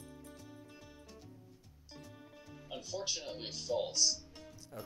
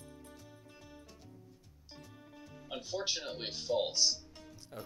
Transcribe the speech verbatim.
Unfortunately, false. Okay.